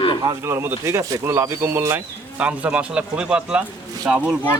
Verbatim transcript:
হাঁসগুলোর মধ্যে, ঠিক আছে? কোনো লাভি কম্বল নাই। কামটা মাশাআল্লাহ খুবই পাতলা, ডাবল বডি।